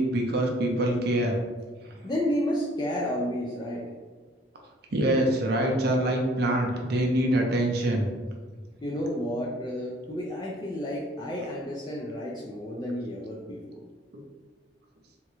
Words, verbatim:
because people care. Then we must care always, right? Yes, rights are like plants, they need attention. You know what, brother? Today I feel like I understand rights more than ever before.